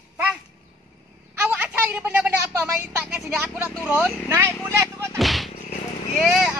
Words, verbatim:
Pak, awak cari benda-benda apa? Mai tak kat sini, aku nak turun. Naik boleh turun tak? Okey.